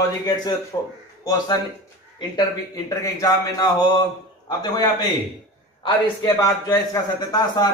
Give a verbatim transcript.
Question inter inter के exam में ना हो। अब देखो यहाँ पे, अब इसके बाद जो है इसका सत्यता सार